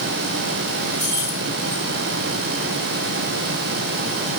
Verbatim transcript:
(no speech)